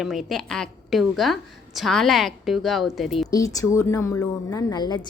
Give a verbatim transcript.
అయితే యాక్టివ్గా చాలా యాక్టివ్గా అవుతుంది. ఈ చూర్ణంలో ఉన్న నల్ల